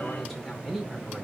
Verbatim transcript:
I wanted to have any preparation.